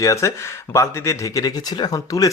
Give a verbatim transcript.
আছে, বালতি দিয়ে ঢেকে রেখেছিল, এখন তুলে